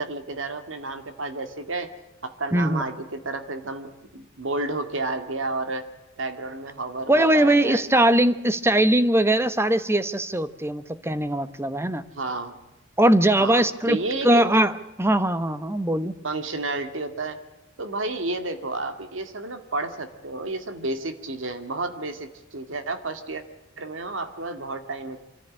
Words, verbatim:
लेके जा रहे हो अपने नाम के पास, जैसे गए आपका नाम आगे की तरफ एकदम बोल्ड होके आ गया और बैकग्राउंड में हॉवर वही वही वही स्टाइलिंग स्टाइलिंग वगैरह सारे सीएसएस से होती है, मतलब कहने का मतलब है ना। हाँ और जावास्क्रिप्ट का हाँ हाँ हाँ हाँ बोलिए फंक्शनैलिटी होता है। तो भाई ये देखो आप ये सब ना पढ़ सकते हो, ये सब बेसिक चीजें हैं, बहुत बेसिक चीजें है। आप फर्स्ट ईयर में हो, आपके पास बहुत टाइम है,